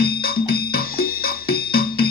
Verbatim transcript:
(no speech)